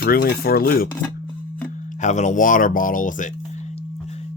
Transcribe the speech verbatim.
threw me for a loop having a water bottle with it.